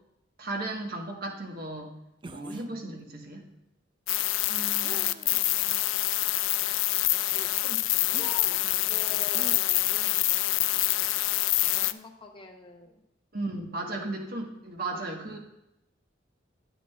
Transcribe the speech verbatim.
다른 방법 같은 거 어, 해보신 적 있으세요? 생각하기에는 음, 맞아요. 근데 좀, 맞아요. 그,